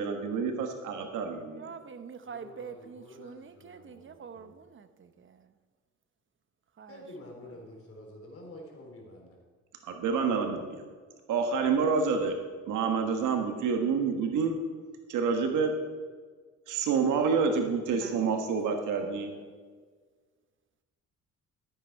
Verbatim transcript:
قدیمایی یه فصل عقب‌تر بریم. رابی میخوای بپیچونی که دیگه قربونت دیگه. خیلی ممنونم دکتر آزاده. من مایکمو میبندم. آره ببندم دیگه. آخرین بار آزاده محمد رضا هم بود توی رومی بودیم که راجع به سوماق یادت بوته سوماق صحبت کردیم.